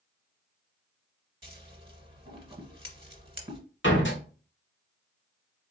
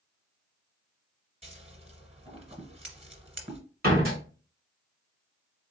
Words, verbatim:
(no speech)